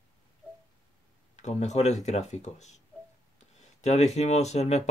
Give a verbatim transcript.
con mejores gráficos. Ya dijimos el mes